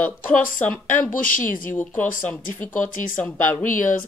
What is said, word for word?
uh, cross some ambushes, you will cross some difficulties, some barriers,